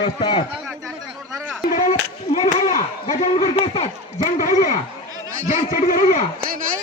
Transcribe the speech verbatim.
जंग भाई जंग चढ़ गया